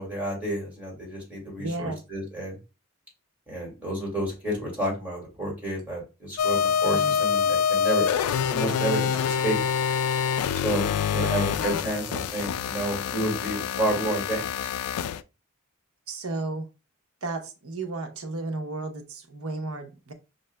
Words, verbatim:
or their ideas, you know, they just need the Yes. resources, and and those are those kids we're talking about, the poor kids that just grow up in a poor system and that can never almost never escape. So, if I have a fair chance, I think, you know, we would be far more advanced. So, that's you want to live in a world that's way more adva